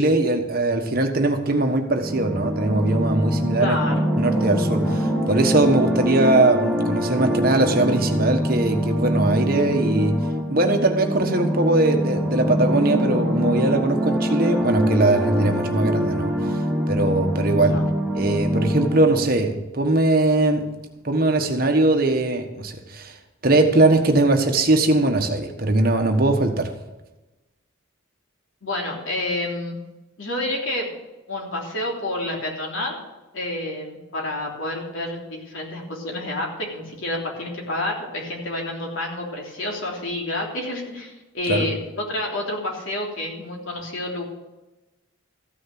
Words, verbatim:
Y al, al final tenemos climas muy parecidos, ¿no? Tenemos biomas muy similares claro. al norte y al sur. Por eso me gustaría conocer más que nada la ciudad principal, que, que es Buenos Aires, y bueno, y tal vez conocer un poco de, de, de la Patagonia, pero como ya la conozco en Chile, bueno, que la de Argentina es mucho más grande, ¿no? Pero, pero igual. Eh, por ejemplo, no sé, ponme, ponme un escenario de, no sé, tres planes que tengo que hacer sí o sí en Buenos Aires, pero que no, no puedo faltar. Bueno, em, yo diría que un paseo por la peatonal eh, para poder ver diferentes exposiciones de arte que ni siquiera pa- tienes que pagar, hay gente bailando tango precioso así gratis. Claro. Eh, otra, otro paseo que es muy conocido, Lu-